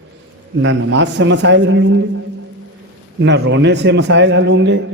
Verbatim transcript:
न नमाज से मसाइल हल होंगे, न रोने से मसाइल हल होंगे,